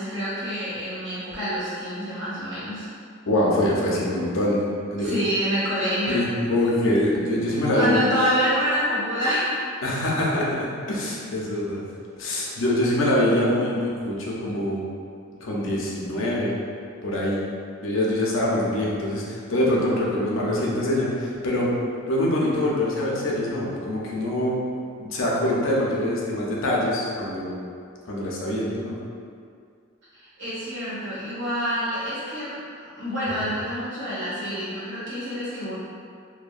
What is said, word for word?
creo que en mi época de los quince más o menos. Wow, fue, fue hace un montón. Yo, Sí, en el colegio. ok, yo, yo sí me la vi. Cuando todavía no era popular. Es verdad. Yo, yo sí me la veía muy, muy cucho, como con diecinueve por ahí. Yo ya, yo ya estaba más viejo, entonces, entonces de pronto recuerdos más recientes ella. Pero, pero es muy bonito volverse a ver series, ¿no? Como que uno se da cuenta de mayores demás detalles cuando, cuando la está viendo, ¿no? Es cierto, igual es que, bueno, depende mucho de la serie. Yo creo que hay series que